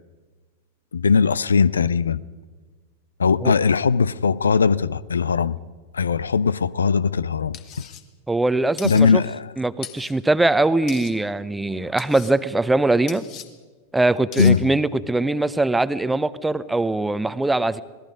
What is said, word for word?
بين القصرين تقريبا. او هو آه الحب فوق هضبة اله- الهرم. ايوه، الحب فوق هضبة الهرم. هو للاسف ده ما من شفت ما كنتش متابع قوي يعني احمد زكي في افلامه القديمه. آه كنت مم. مني كنت بميل مثلا لعادل امام اكتر او محمود عبد العزيز.